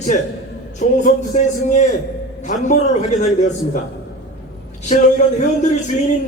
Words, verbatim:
총선 투쟁 승리의 담보를 확인하게 되었습니다. 실로 이런 회원들의 주인인